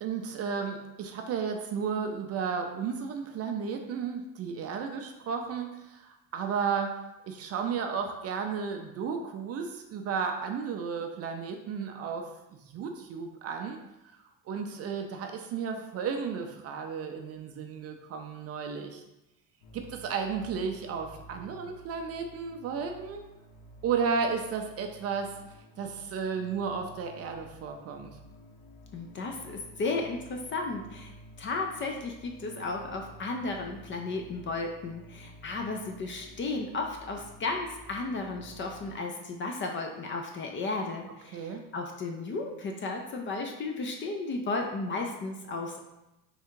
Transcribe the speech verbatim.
Und, ähm, ich habe ja jetzt nur über unseren Planeten, die Erde, gesprochen, aber ich schaue mir auch gerne Dokus über andere Planeten auf YouTube an. Und, äh, da ist mir folgende Frage in den Sinn gekommen neulich: Gibt es eigentlich auf anderen Planeten Wolken oder ist das etwas, das, äh, nur auf der Erde vorkommt? Das ist sehr interessant. Tatsächlich gibt es auch auf anderen Planeten Wolken, aber sie bestehen oft aus ganz anderen Stoffen als die Wasserwolken auf der Erde. Okay. Auf dem Jupiter zum Beispiel bestehen die Wolken meistens aus